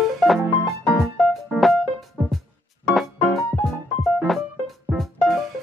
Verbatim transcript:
(no speech)